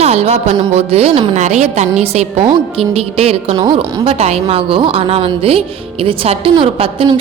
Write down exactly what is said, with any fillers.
அல்வா பண்ணும்போது நம்ம நிறைய தண்ணி சேர்ப்போம், கிண்டிக்கிட்டே இருக்கணும், ரொம்ப டைம் ஆகும். ஆனால் வந்து இது சட்டுன்னு ஒரு பத்து நிமிஷம்